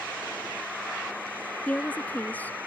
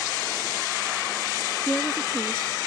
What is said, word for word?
Here was a case